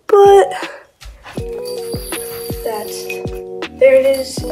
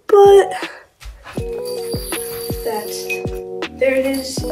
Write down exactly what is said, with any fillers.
But that's, there it is.